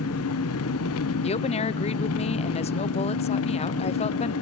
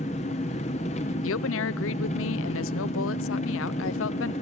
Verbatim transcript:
The open air agreed with me, and as no bullet sought me out, I felt better.